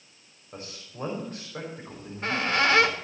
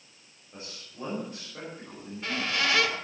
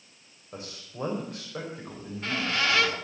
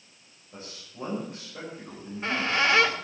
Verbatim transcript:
A splendid spectacle indeed.